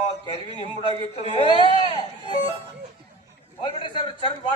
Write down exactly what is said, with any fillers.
ಕೆರವಿ ನಿಮ್ಮುಡಾಗಿತ್ತು ಹೋಗ್ಬಿಟ್ರಿ sir ಚರ್ಮ